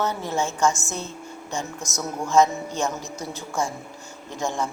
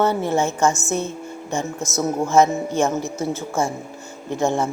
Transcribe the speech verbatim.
nilai kasih dan kesungguhan yang ditunjukkan di dalam